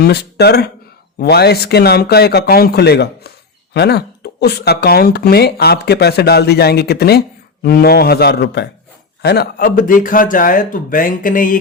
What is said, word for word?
Mister vice के नाम का एक अकाउंट खुलेगा, है ना, तो उस अकाउंट में आपके पैसे डाल दिए जाएंगे कितने, नौ हजार रुपए, है ना। अब देखा जाए तो बैंक ने ये